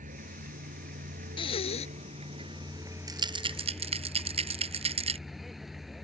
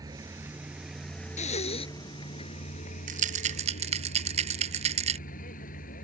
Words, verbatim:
(no speech)